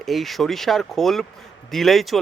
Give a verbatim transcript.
এই সরিষার খোল দিলেই চলে